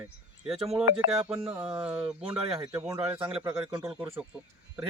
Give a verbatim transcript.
याच्यामुळं जे काय आपण बोंडाळे आहेत त्या बोंडाळे चांगल्या प्रकारे कंट्रोल करू शकतो. तर